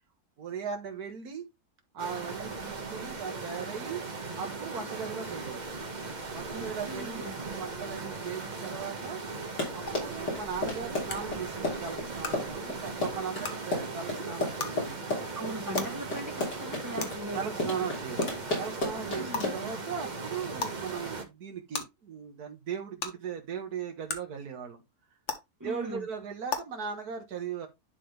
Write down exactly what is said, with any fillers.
ఉదయాన్నే వెళ్ళి అవన్నీ తీసుకొని దాన్ని రెడీ అప్పుడు వంటగదిలో పెట్టాలి. వంటగదిలో వెళ్ళి ఇంట్లో వంటలన్నీ చేసిన తర్వాత అప్పుడు మా నాన్నగారు స్నానం చేసింది కాబట్టి మమ్మల్ని అందరూ తల స్నానం తల స్నానం చేయాలి. తల స్నానం చేసిన తర్వాత అప్పుడు మనం దీనికి దాని దేవుడి గుడి దేవుడి గదిలోకి వెళ్ళేవాళ్ళం. దేవుడి గదిలోకి వెళ్ళాక మా నాన్నగారు చదివేవారు.